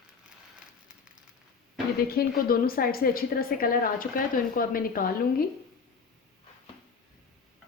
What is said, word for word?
ये देखिए इनको दोनों साइड से अच्छी तरह से कलर आ चुका है, तो इनको अब मैं निकाल लूँगी।